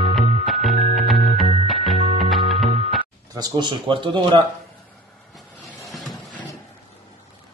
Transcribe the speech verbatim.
Trascorso il quarto d'ora,